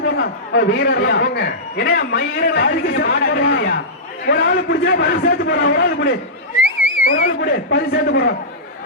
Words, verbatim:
வீரர் போங்க என்ன ஒரு ஆளு பிடிச்சா பரிசு சேர்த்து போறான் ஒரு ஆளு பிடி ஒரு ஆளு பிடி பரிசு சேர்த்து போறான்